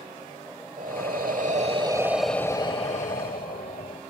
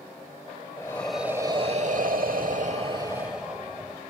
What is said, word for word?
(no speech)